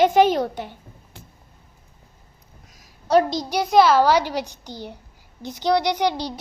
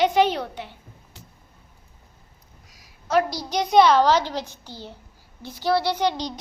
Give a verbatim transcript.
ऐसा ही होता है। और डीजे से आवाज़ बजती है, जिसकी वजह से डीजे